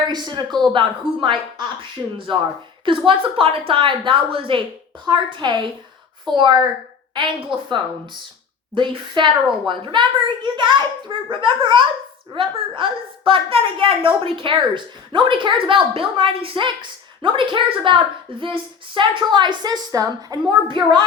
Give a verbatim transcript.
very cynical about who my options are. Because once upon a time, that was a party for Anglophones, the federal ones. Remember, you guys? Remember us? Remember us? But then again, nobody cares. Nobody cares about Bill ninety-six. Nobody cares about this centralized system and more bureaucracy.